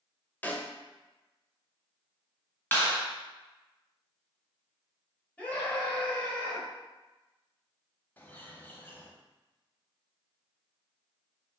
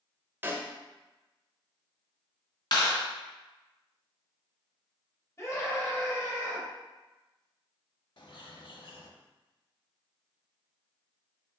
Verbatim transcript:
(no speech)